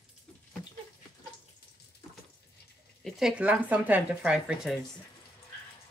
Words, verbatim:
It takes long sometimes to fry fritters.